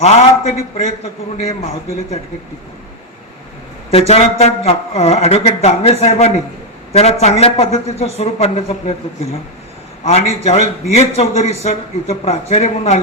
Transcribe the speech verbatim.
फार त्यांनी प्रयत्न करून हे महाविद्यालय त्या ठिकाणी टिकवलं. त्याच्यानंतर ॲडव्होकेट दानवे साहेबांनी त्याला चांगल्या पद्धतीचं स्वरूप आणण्याचा प्रयत्न केला आणि ज्यावेळेस बी एस चौधरी सर इथं प्राचार्य म्हणून आले